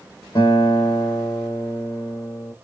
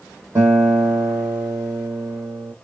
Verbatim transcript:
(no speech)